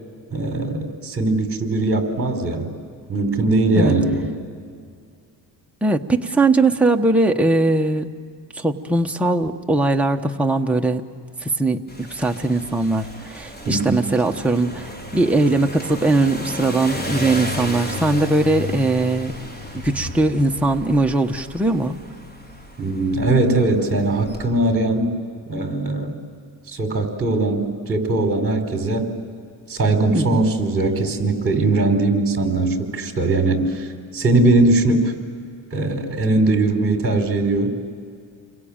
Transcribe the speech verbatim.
e, seni güçlü biri yapmaz ya. Mümkün değil yani Evet. bu. Evet. Peki sence mesela böyle e, toplumsal olaylarda falan böyle sesini yükselten insanlar, Hı işte hı. mesela atıyorum bir eyleme katılıp en ön sıradan yürüyen insanlar, sende böyle e, güçlü insan imajı oluşturuyor mu? Hmm, Evet, evet, yani hakkını arayan, e, sokakta olan, cephe olan herkese saygım Hı hı. sonsuz ya, kesinlikle imrendiğim insanlar çok güçler. Yani seni beni düşünüp e, en önde yürümeyi tercih ediyor.